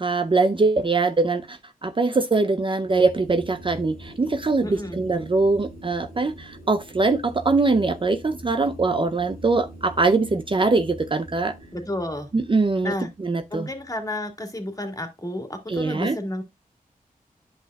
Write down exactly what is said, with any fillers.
Kakak belanja ya dengan apa yang sesuai dengan gaya pribadi Kakak nih. Ini Kakak lebih Mhm. cenderung, eee, apa ya, offline atau online nih? Apalagi kan sekarang, wah online tuh apa aja bisa dicari gitu kan, Kak. Betul. Mhm, itu Nah, gimana tuh? mungkin karena kesibukan aku, aku tuh lebih Iya. seneng